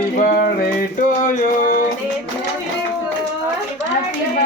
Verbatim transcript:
birthday to you.